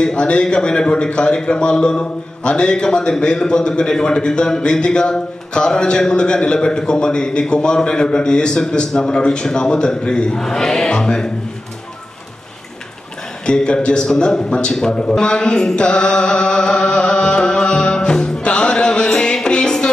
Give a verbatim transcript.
అనేకమైనటువంటి కార్యక్రమాల్లోనూ అనేక మంది మేలు పొందుకునేటువంటి రీతిగా కారణ జన్ములుగా నిలబెట్టుకోమని నీ కుమారుడైనటువంటి యేసుక్రీస్తు నామమున అడుగుచున్నాము తండ్రి, ఆమేన్. కేక్ కట్ చేసుకుందాం, మంచి పాట పాడు.